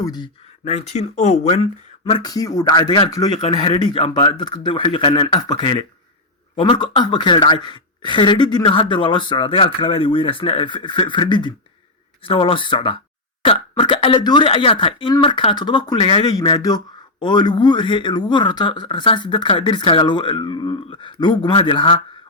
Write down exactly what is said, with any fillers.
nineteen oh one markii uu dhacay dagaalkii loo yaqaan Haradhig amba dadku waxay yaqaanaan Afbakeele oo markuu Afbakeele dhacay Haradhidina hadda waa loo socdaa dagaalka labaad ee weynaasna Fardhidin isna waa loo socdaa marka ala doore ayaa tahay in marka toddoba kun lagaaga yimaado oo lagu lagu rarto rasaasi dadka dariskaaga lagu gumaadi lahaa